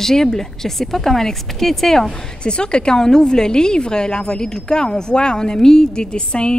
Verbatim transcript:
Je ne sais pas comment l'expliquer. C'est sûr que quand on ouvre le livre, l'envolée de Lucas, on voit, on a mis des dessins